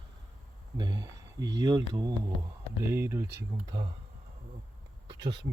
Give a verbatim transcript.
네, 이 열도 레일을 지금 다 붙였습니다.